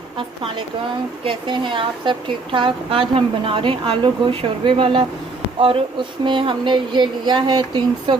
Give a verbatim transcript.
अस्सलाम वालेकुम, कैसे हैं आप सब? ठीक ठाक। आज हम बना रहे हैं आलू गोश्त शोरबे वाला, और उसमें हमने ये लिया है तीन सौ